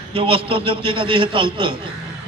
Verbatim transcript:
किंवा वस्त्रोद्योग जे कधी हे चालतं